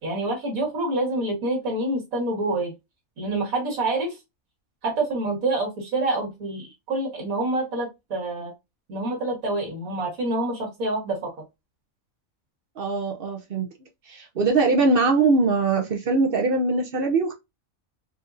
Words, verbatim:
يعني واحد يخرج لازم الاتنين التانيين يستنوا جوه ايه، لان محدش عارف حتى في المنطقه او في الشارع او في كل ان هما تلات ان هما تلات توائم، هما عارفين ان هما شخصيه واحده فقط. اه اه فهمتك. وده تقريبا معاهم في الفيلم تقريبا منة شلبي